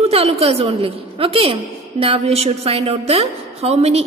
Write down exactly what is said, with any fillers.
talukas only. Okay. Now we should find out the how many